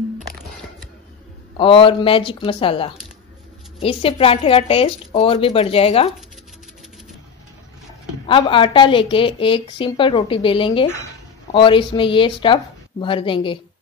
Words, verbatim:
और मैजिक मसाला, इससे पराठे का टेस्ट और भी बढ़ जाएगा। अब आटा लेके एक सिंपल रोटी बेलेंगे और इसमें ये स्टफ भर देंगे।